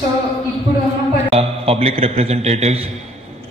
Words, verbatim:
So, public representatives